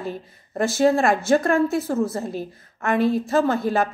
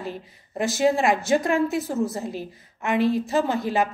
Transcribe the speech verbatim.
Russian राज्यक्रांती सुरू झाली आणि इथं महिला